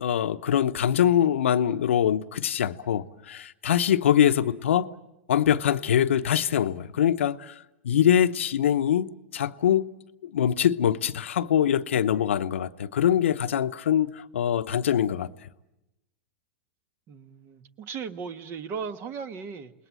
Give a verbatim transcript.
어 그런 감정만으로 그치지 않고 다시 거기에서부터 완벽한 계획을 다시 세우는 거예요. 그러니까 일의 진행이 자꾸 멈칫멈칫하고 이렇게 넘어가는 것 같아요. 그런 게 가장 큰 어 단점인 것 같아요. 음 혹시 뭐 이제 이러한 성향이